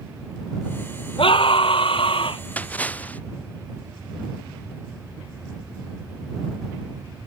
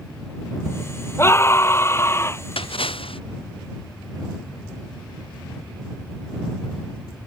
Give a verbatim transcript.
(no speech)